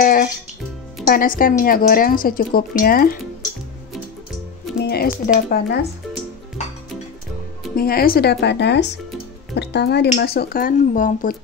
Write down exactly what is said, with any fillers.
Panaskan minyak goreng secukupnya. Minyaknya sudah panas. Minyaknya sudah panas. Pertama dimasukkan bawang putih.